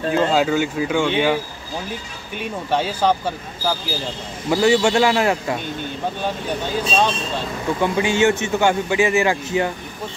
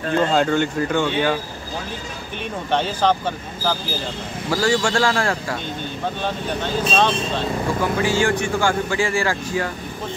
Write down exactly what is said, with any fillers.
ये hydraulic filter हो गया, ओनली क्लीन होता है, ये साफ कर साफ किया जाता है। मतलब ये बदला ना जाता? नहीं नहीं बदला नहीं जाता, ये साफ होता है। तो कंपनी ये चीज तो काफी बढ़िया दे रखी है।